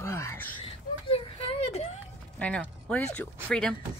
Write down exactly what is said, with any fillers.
Gosh. Where's your head? I know. What is Freedom?